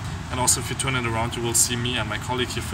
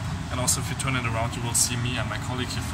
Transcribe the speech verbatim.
And also if you turn it around, you will see me and my colleague here